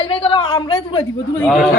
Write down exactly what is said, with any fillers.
আমরাই তুলে দিব তুলে দিব